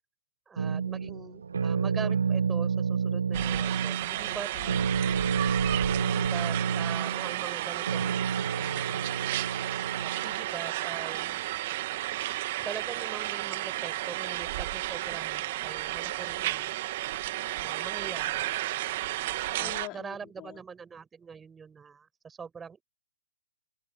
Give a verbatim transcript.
At maging, ah, magamit pa ito sa susunod na henerasyon. Hindi ba't aktibidad, ah, ang mga ganitong aktibidad ay talaga namang may mga epekto, ngunit 'pag nasobrahan ay malaki rin ang, ah, mangyayari. At Kaya nararamdaman naman na natin ngayon 'yun na sa sobrang